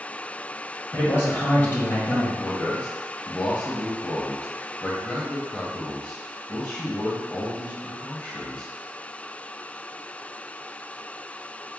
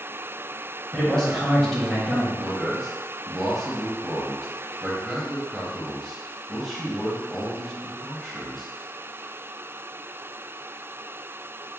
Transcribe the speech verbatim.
But it wasn't hard to do what I'd done. Modest, bossy little clothes, like velvet cutoffs. Was she worth all those precautions?